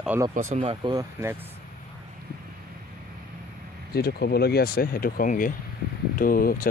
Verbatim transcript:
অলপ পাছত মই আকৌ নেক্সট যেটো খবৰলগীয়া আছে হেতু খংগে তো